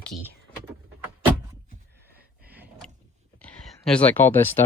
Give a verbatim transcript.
There's like all this stuff